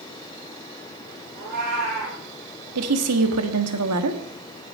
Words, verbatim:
Did he see you put it into the letter?